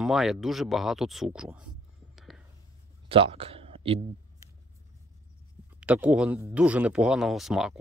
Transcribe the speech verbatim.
має дуже багато цукру. Так, і такого дуже непоганого смаку.